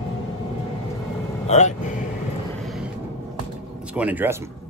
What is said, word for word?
All right, let's go in and dress them.